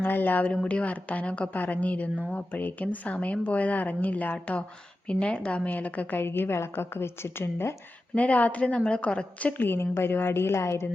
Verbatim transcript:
ഞങ്ങളെല്ലാവരും കൂടി വർത്താനമൊക്കെ പറഞ്ഞിരുന്നു. അപ്പോഴേക്കും സമയം പോയത് അറിഞ്ഞില്ല കേട്ടോ. പിന്നെ ദാ മേലൊക്കെ കഴുകി വിളക്കൊക്കെ വെച്ചിട്ടുണ്ട്. പിന്നെ രാത്രി നമ്മൾ കുറച്ച് ക്ലീനിങ് പരിപാടിയിലായിരുന്നു.